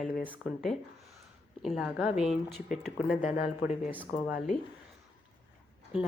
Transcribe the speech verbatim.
Oil వేసుకుంటే ఇలాగా వేయించి పెట్టుకున్న ధనియాల పొడి వేసుకోవాలి.